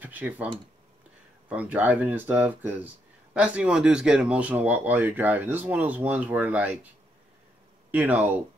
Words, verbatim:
especially if I'm if I'm driving and stuff, because last thing you want to do is get emotional while, while you're driving. This is one of those ones where, like, you know,